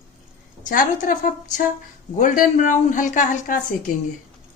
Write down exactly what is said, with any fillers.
चारों तरफ अच्छा गोल्डन ब्राउन हल्का हल्का सेकेंगे।